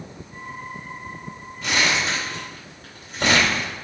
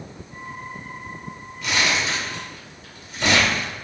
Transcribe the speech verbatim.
(no speech)